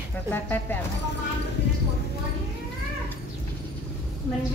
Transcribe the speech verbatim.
แป๊บแป๊บแป๊บมัน